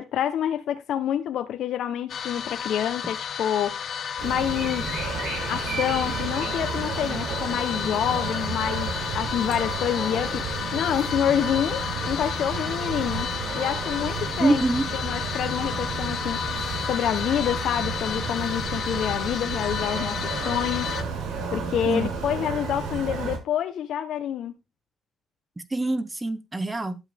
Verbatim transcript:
traz uma reflexão muito boa, porque geralmente filme pra criança é tipo mais ação, assim, não que Up não seja, mas tipo mais jovem, mais assim, várias coisas de Up. Não, é um senhorzinho, um cachorro e um menino. E acho muito diferente, uhum. porque nós traz uma reflexão assim sobre a vida, sabe? Sobre como a gente tem que viver a vida, realizar os nossos sonhos. Porque ele foi realizar o sonho dele depois de já velhinho. Sim, sim, é real.